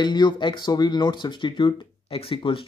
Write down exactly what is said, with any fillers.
value of x, so we will not substitute x equals to